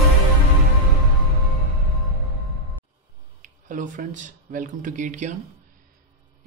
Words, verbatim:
Hello friends, welcome to Gate Gyan.